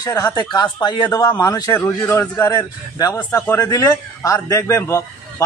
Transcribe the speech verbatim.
মানুষের হাতে কাজ পাইয়ে দেওয়া, মানুষের রুজি রোজগারের ব্যবস্থা করে দিলে আর দেখবেন